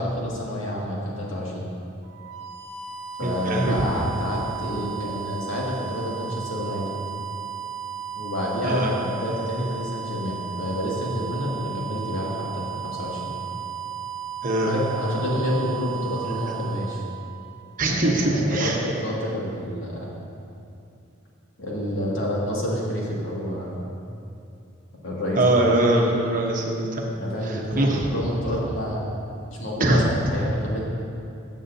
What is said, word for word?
خلص ثانوية عامة في تلاتة وعشرين. حلو. فقعدت قعدت كان ساعتها كنت بادئ مانشستر يونايتد، اه. وبعديها بدأت تاني باريس سان جيرمان. باريس سان جيرمان اللي كملت بيها حتى في خمسة وعشرين. آه. عارف انا خليتهم ياخدوا كل البطولات اللي هم ما خدوهاش عشان خاطر ال- ال- بتاع ده ناصر الخليفي اللي هو الرئيس اه، بتاعهم. اه، الرئيس بتاع. فاهم، اللي خدوا كلهم البطولات، هم مش موجود اصلا، هتلاقيهم كملوا.